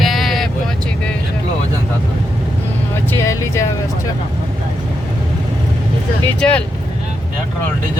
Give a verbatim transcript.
ક્યાં પહોંચી ગઈ છે. કેટલો વજન થતો હજી હેલી જ આવે છે. Diesel petrol diesel